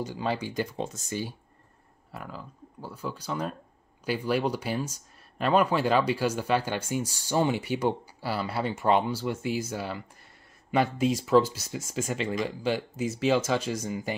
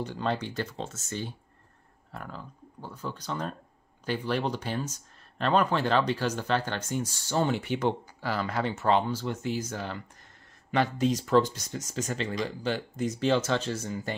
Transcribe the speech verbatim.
it might be difficult to see. I don't know. Will it focus on there? They've labeled the pins. And I want to point that out because of the fact that I've seen so many people um, having problems with these, um, not these probes spe specifically, but, but these B L touches and things.